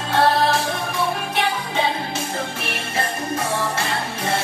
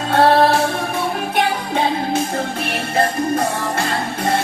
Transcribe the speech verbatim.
ở vùng trắng đành từ miền đất ngọt.